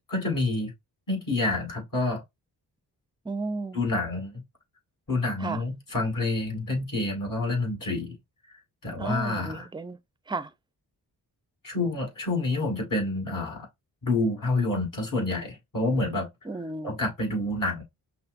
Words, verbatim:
ก็จะมีไม่กี่อย่างครับ ก็ อืม ดูหนัง ดูหนัง ค่ะ ฟังเพลง เล่นเกม แล้วก็เล่นดนตรี แต่อวา ่า มีเล่น ค่ะ ช่วง ช่วงนี้ผมจะเป็น อ่า ดูภาพยนตร์เสียส่วนใหญ่ เพราะว่าเหมือนแบบอืเรากลับม ไปดูหนัง